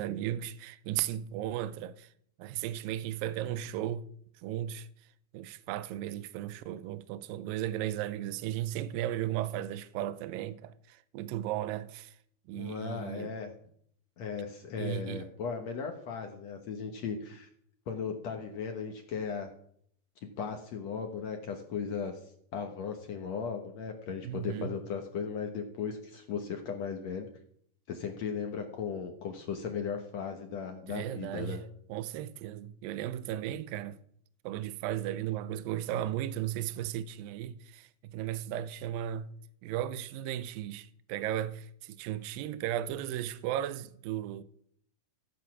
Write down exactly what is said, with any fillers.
amigos, a gente se encontra. Ah, Recentemente a gente foi até num show juntos. Uns quatro meses a gente foi num show junto. Então são dois grandes amigos assim. A gente sempre lembra de alguma fase da escola também, cara. Muito bom, né? Ah, E, é. É, é, e, pô, é a melhor fase, né? Às vezes a gente, quando tá vivendo, a gente quer que passe logo, né? Que as coisas avancem logo, né? Pra gente poder fazer uhum, outras coisas, mas depois que você ficar mais velho, você sempre lembra com, como se fosse a melhor fase da, de da vida, verdade, né? com certeza. Eu lembro também, cara, falou de fase da vida, uma coisa que eu gostava muito, não sei se você tinha aí, aqui na minha cidade chama Jogos Estudantis. Pegava, se tinha um time, pegava todas as escolas do,